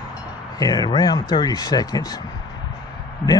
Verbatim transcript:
At around thirty seconds, then